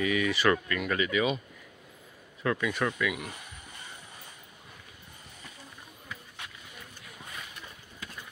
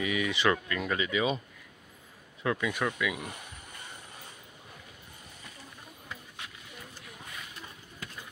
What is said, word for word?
surfing gali dio. Surfing, surfing.